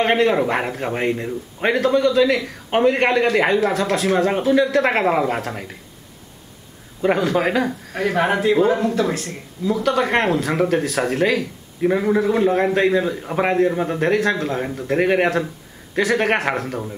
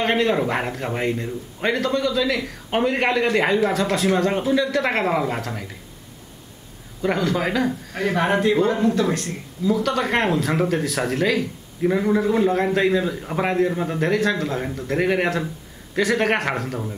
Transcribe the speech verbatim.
लगानी गर्नु भारतका भाइ यिनीहरू अहिले तपाईँको चाहिँ नि अमेरिकाले कति हाबी भएको छ पश्चिमा जगत उनीहरू त्यताका दलाल भएको छन् अहिले कुरा हुनु भएन अहिले भारतीय मुक्त भइसके मुक्त त कहाँ हुन्छन् र त्यति सजिलै किनभने उनीहरूको पनि लगानी त यिनीहरू अपराधीहरूमा त धेरै छन् त लगानी त धेरै गरेका छन् त्यसै त कहाँ छाड्छन् त उनीहरूले